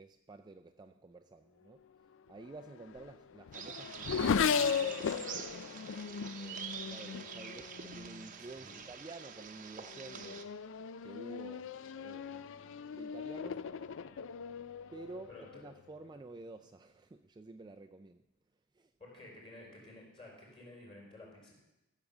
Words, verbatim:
es parte de lo que estamos conversando, ¿no? Ahí vas a encontrar las, las famosas tiene influencia italiana por la inmigración que hubo eh, italiano, pero es una forma novedosa. Yo siempre la recomiendo. ¿Por qué? ¿Qué tiene, qué tiene, o sea, ¿qué tiene diferente a la pizza?